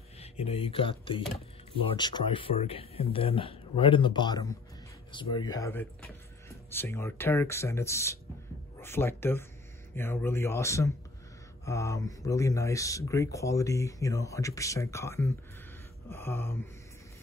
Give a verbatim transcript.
you know, you got the large Triferg, and then right in the bottom is where you have it saying Arc'teryx, and it's reflective, you know, really awesome, um, really nice, great quality, you know, one hundred percent cotton. Um,